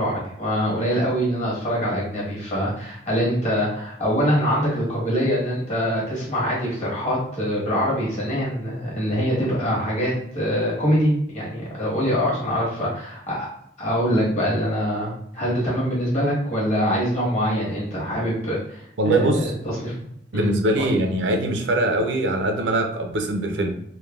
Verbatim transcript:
عربي، وقليل قوي ان انا اتفرج على اجنبي. فهل انت اولا عندك القابلية ان انت تسمع عادي اقتراحات بالعربي، ثانيا ان هي تبقى حاجات كوميدي؟ يعني لو قولي اه عشان اعرف أ- اقول لك بقى اللي انا، هل ده تمام بالنسبة لك ولا عايز نوع معين انت حابب؟ والله آه، بص، تصنيف. امم بالنسبه لي قولي. يعني عادي، مش فارقه قوي على قد ما انا اتبسط بالفيلم.